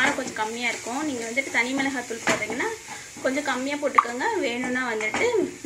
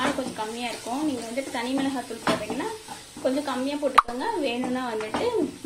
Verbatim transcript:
காரம் கொஞ்சம் கம்மியாக இருக்கும். நீங்கள் வந்துட்டு தனி மிளகாத்தூள் போடுறீங்கன்னா கொஞ்சம் கம்மியாக போட்டுக்கோங்க. வேணும்னா வந்துட்டு